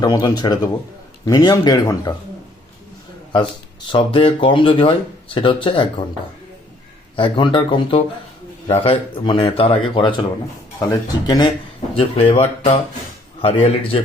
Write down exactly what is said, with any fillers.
মতন ছেড়ে দেবো, মিনিমাম দেড় ঘন্টা, আর সব থেকে কম যদি হয় সেটা হচ্ছে এক ঘন্টা। এক ঘন্টার কম তো রাখা মানে তার আগে করা চলবে না, তাহলে চিকেনে যে ফ্লেভারটা, হরিয়ালির যে